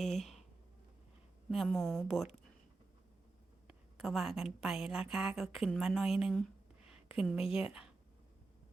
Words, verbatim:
เนื้อหมูบดก็ว่ากันไปราคาก็ขึ้นมาหน่อยนึงขึ้นไม่เยอะ